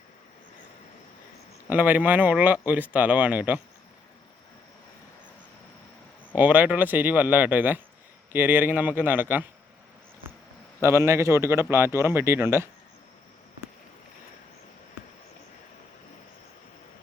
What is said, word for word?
നല്ല വരുമാനമുള്ള ഒരു സ്ഥലമാണ് കേട്ടോ. ഓവറായിട്ടുള്ള ചെരിവല്ല കേട്ടോ ഇത്. കയറി ഇറങ്ങി നമുക്ക് നടക്കാം. റബ്ബറിനെയൊക്കെ ചോട്ടിക്കൂടെ പ്ലാറ്റ്ഫോം വെട്ടിയിട്ടുണ്ട്.